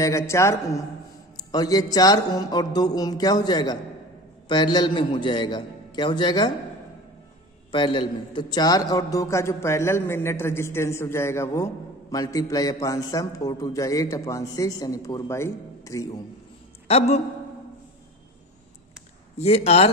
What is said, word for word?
जाएगा चार ओम, और ये चार ओम और दो ओम क्या हो जाएगा, पैरेलल में हो जाएगा। क्या हो जाएगा, पैरेलल में। तो चार और दो का जो पैरेलल में नेट रेजिस्टेंस हो जाएगा वो multiply upon some, four to जा एट अपान सिक्स यानी फोर बाई थ्री ओम। अब ये आर